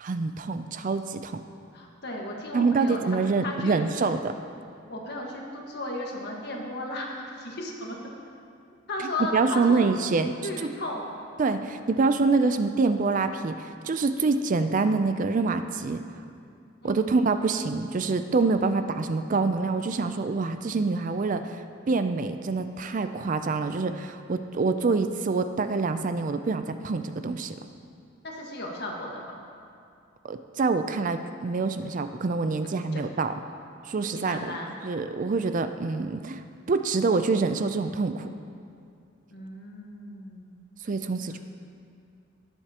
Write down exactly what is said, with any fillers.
很痛，超级痛。对，我听他们到底我朋友他怎么忍他去忍受的？我朋友去做做一个什么电波拉提什么的，他你不说好像要说那一些，就就巨痛。对你不要说那个什么电波拉皮，就是最简单的那个热玛吉，我都痛到不行，就是都没有办法打什么高能量。我就想说，哇，这些女孩为了变美，真的太夸张了。就是我我做一次，我大概两三年我都不想再碰这个东西了。但是是有效果的吗？呃，在我看来没有什么效果，可能我年纪还没就有到。说实一在的，般般。就是我会觉得，嗯，不值得我去忍受这种痛苦，嗯。所以从此就